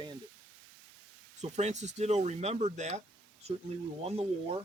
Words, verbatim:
it. So Francis Ditto remembered that. Certainly we won the war.